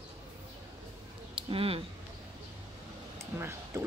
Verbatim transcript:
อืมมาดู